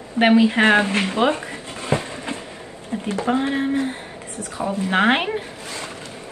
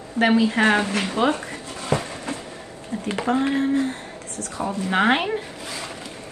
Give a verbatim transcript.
Then we have the book at the bottom. This is called Nine.